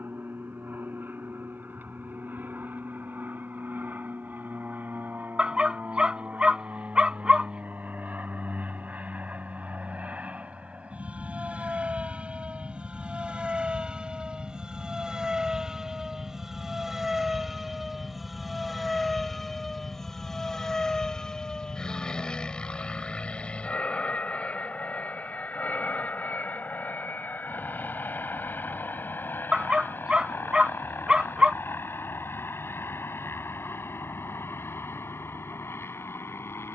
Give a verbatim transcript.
(no speech)